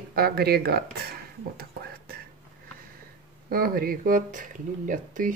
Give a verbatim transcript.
агрегат. Вот такой вот. Агрегат Лиля, ты.